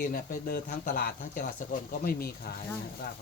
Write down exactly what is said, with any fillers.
นี่นะไปเดินทั้งตลาดทั้งจังหวัดสกลก็ไม่มีขายนะ